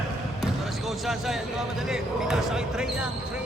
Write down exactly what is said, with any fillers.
Let's go, Sansay. Ano nga madali? Pinasa kay Trey lang. Trey.